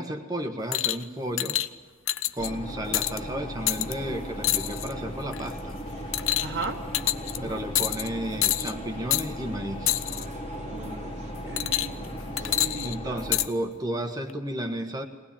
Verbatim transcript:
hacer pollo, puedes hacer un pollo con sal, la salsa bechamel de, que te expliqué para hacer con la pasta. Ajá. Pero le pones champiñones y maíz. Entonces tú, tú haces tu milanesa